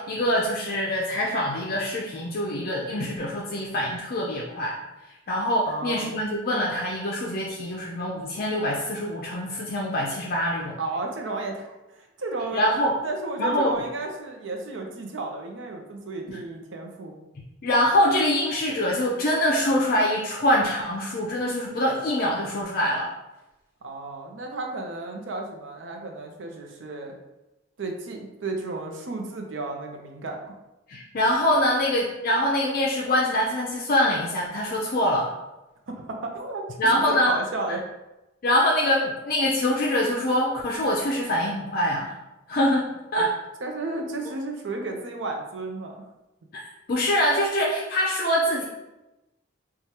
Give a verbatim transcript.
一个就是采访的一个视频，就有一个应试者说自己反应特别快，然后面试官就问了他一个数学题，就是什么五千六百四十五乘四千五百七十八这种，哦，这种也这种，然后但是我觉得这种然后应该是也是有技巧的，应该有不足以定义天赋。然后这个应试者就真的说出来一串常数，真的就是不到一秒就说出来了。哦，那他可能叫什么？他可能确实是对记对这种数字比较那个敏感嘛。然后呢，那个然后那个面试官就拿计算器算了一下，他说错了。这然后呢，是真好笑哎。然后那个那个求职者就说：“可是我确实反应很快啊。”这是这是是属于给自己挽尊嘛？不是啊，就是他说自己